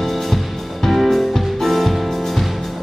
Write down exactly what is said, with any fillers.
(no speech)